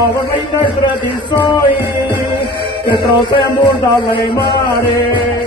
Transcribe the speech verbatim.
Văgăi-ne tradițoi, că trope murdalei mare.